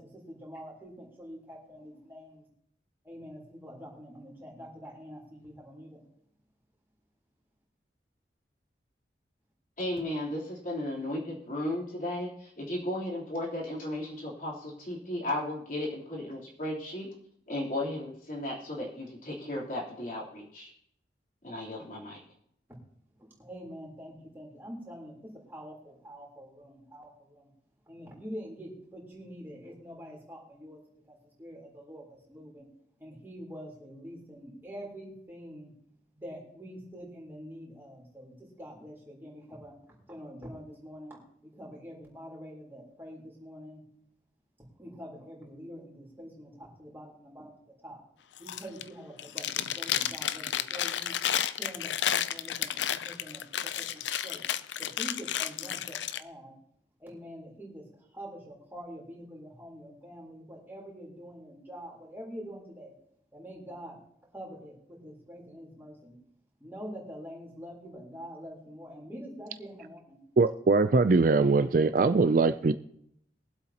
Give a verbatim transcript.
Sister Jamala, please make sure you're capturing these names. Amen. As people are dropping them in the chat. Doctor Diane, I see you have a muted. Amen. This has been an anointed room today. If you go ahead and forward that information to Apostle T P, I will get it and put it in a spreadsheet and go ahead and send that so that you can take care of that for the outreach. And I yield my mic. Amen. Thank you. Thank you. I'm telling you, it's a powerful, powerful room, powerful room. And if you didn't get what you needed, it's nobody's fault but yours, because the Spirit of the Lord was moving and He was releasing everything that we stood in the need of. So just God bless you. Again, we cover General General this morning. We cover every moderator that prayed this morning. We cover every leader in this space from the top to the bottom, from the bottom to the top. We pray that you have a productive day and God bless you. Sharing the platform and taking the straight. That He just anoints us on. Amen. That He just covers your car, your vehicle, your home, your family, whatever you're doing, your job, whatever you're doing today. That may God cover it with His grace and His mercy. Know that the lanes love you, but God loves you more. And meet us back here in the morning. Well, well, if I do have one thing, I would like to